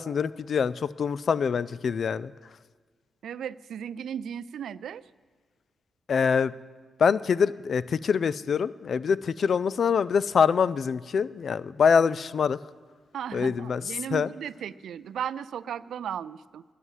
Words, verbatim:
dönüp gidiyor yani. Çok da umursamıyor bence kedi yani. Evet, sizinkinin cinsi nedir? Ee, ben kedi e, tekir besliyorum. E, bir de tekir olmasına ama bir de sarmam bizimki. Yani bayağı da bir şımarık. Öyle diyeyim ben size. Benimki de tekirdi. Ben de sokaktan almıştım.